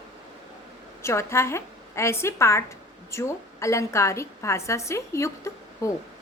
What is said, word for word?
चौथा है ऐसे पाठ जो अलंकारिक भाषा से युक्त हो।